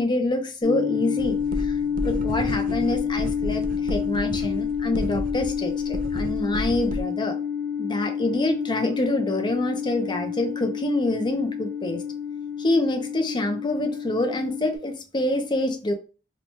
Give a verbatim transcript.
It looks so easy. But what happened is I slipped, hit my chin, and the doctor stitched it. And my brother, that idiot tried to do Doraemon style gadget cooking using toothpaste. He mixed the shampoo with flour and said it's space age dough.